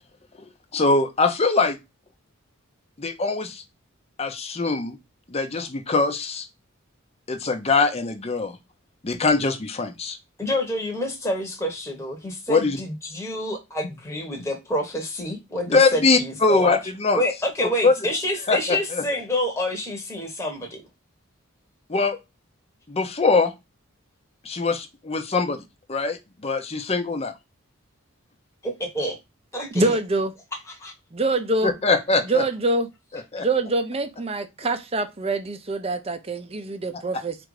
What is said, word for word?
So I feel like they always assume that just because it's a guy and a girl, they can't just be friends. Jojo, you missed Terry's question though. He said, did, did you agree with the prophecy when they said he's No, I did not. Wait, okay, wait. Is she, is she single or is she seeing somebody? Well, before, she was with somebody, right? But she's single now. Okay. Jojo, Jojo, Jojo, Jojo, make my cash app ready so that I can give you the prophecy.